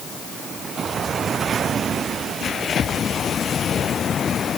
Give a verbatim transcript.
(no speech)